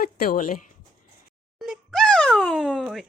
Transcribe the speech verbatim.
করতে বলে কই